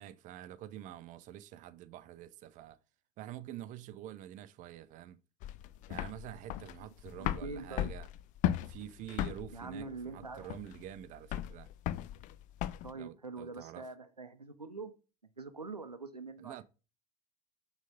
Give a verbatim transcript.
هناك، فعلاقاتي ما ما وصلتش لحد البحر لسه. ف... فاحنا ممكن نخش جوه المدينة شوية، فاهم؟ يعني مثلا حتة في محطة الرمل ولا فين طيب؟ حاجة. في في روف يا عم هناك في اللي انت محطة عاوزه. الرمل جامد على فكرة. طيب لو حلو لو ده، بس تعرف. ده ده هيحجزه كله، نحجزه كله ولا جزء منه عادي؟ لا،